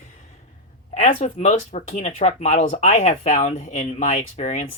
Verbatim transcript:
As with most Burkina truck models I have found in my experience,